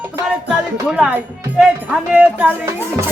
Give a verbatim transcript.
তোমার চালি ঝুলাই এই ধানে চালি